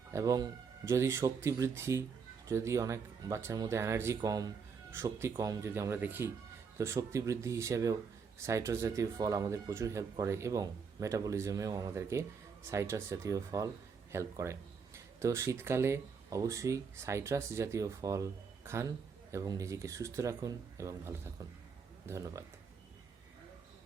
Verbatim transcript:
এবং যদি শক্তি বৃদ্ধি, যদি অনেক বাচ্চার মধ্যে এনার্জি কম, শক্তি কম যদি আমরা দেখি, তো শক্তি বৃদ্ধি হিসেবেও সাইট্রাস জাতীয় ফল আমাদের প্রচুর হেল্প করে এবং মেটাবলিজমেও আমাদেরকে সাইট্রাস জাতীয় ফল হেল্প করে। তো শীতকালে অবশ্যই সাইট্রাস জাতীয় ফল খান এবং নিজেকে সুস্থ রাখুন এবং ভালো থাকুন। ধন্যবাদ।